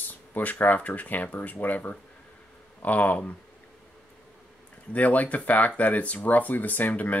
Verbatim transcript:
bushcrafters, campers, whatever. Um, they like the fact that it's roughly the same dimension